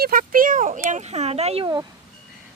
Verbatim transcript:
ผักเปรี้ยวยังหาได้อยู่